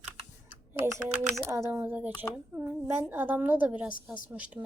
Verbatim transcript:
Neyse biz adamımıza geçelim. Ben adamda da biraz kasmıştım.